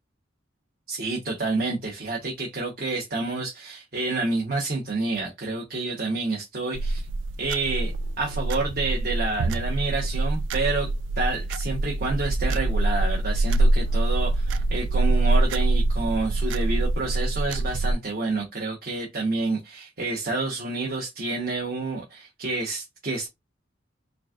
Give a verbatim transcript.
Sí, totalmente. Fíjate que creo que estamos en la misma sintonía. Creo que yo también estoy eh, a favor de, de la, de la migración, pero tal, siempre y cuando esté regulada, ¿verdad? Siento que todo eh, con un orden y con su debido proceso es bastante bueno. Creo que también eh, Estados Unidos tiene un que es que es